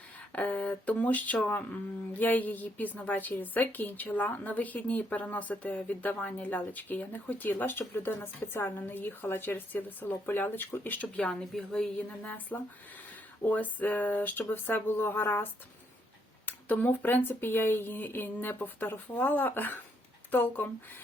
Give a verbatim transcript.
тому що я її пізно ввечері закінчила. На вихідні переносити віддавання лялечки я не хотіла, щоб людина спеціально не їхала через ціле село по лялечку і щоб я не бігла її не несла. Ось, щоб все було гаразд. Тому, в принципі, я її і не пофотографувала толком.